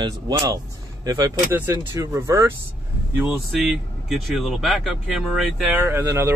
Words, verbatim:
as well. If I put this into reverse, you will see, get you a little backup camera right there, and then other